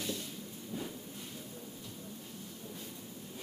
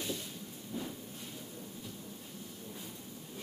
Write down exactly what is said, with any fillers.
(no speech)